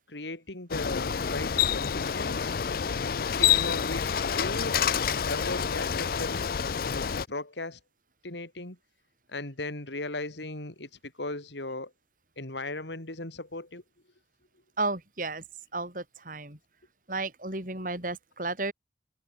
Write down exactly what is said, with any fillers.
creating the right conditions. It will be still about acceptance, you know, procrastinating, and then realizing it's because your environment isn't supportive. Oh, yes, all the time. Like leaving my desk cluttered.